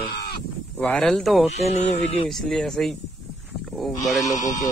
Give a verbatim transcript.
viral तो होते नहीं है वीडियो, इसलिए ऐसे ही वो बड़े लोगों के